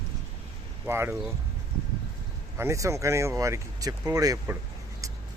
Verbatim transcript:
వాడు కనీసం కానీ వాడికి చెప్పు కూడా చెప్పడు.